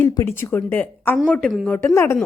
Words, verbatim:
പിടിച്ചുകൊണ്ട് അങ്ങോട്ടും ഇങ്ങോട്ടും നടന്നു.